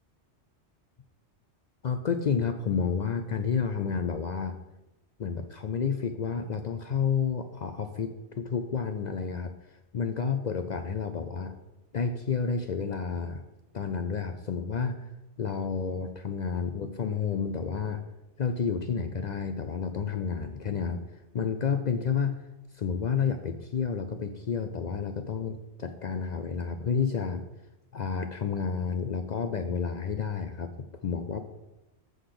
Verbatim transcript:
เออก็จริงครับผมมองว่าการที่เราทำงานแบบว่าเหมือนแบบเขาไม่ได้ฟิกว่าเราต้องเข้าเอ่อออฟฟิศทุกๆวันอะไรเงี้ยครับมันก็เปิดโอกาสให้เราแบบว่าได้เที่ยวได้ใช้เวลาตอนนั้นด้วยครับสมมุติว่าเราทำงาน work from home แต่ว่าเราจะอยู่ที่ไหนก็ได้แต่ว่าเราต้องทำงานแค่เนี้ยครับมันก็เป็นแค่ว่าสมมุติว่าเราอยากไปเที่ยวเราก็ไปเที่ยวแต่ว่าเราก็ต้องจัดการหาเวลาเพื่อที่จะ อ่าทำงานแล้วก็แบ่งเวลาให้ได้ครับผมมองว่า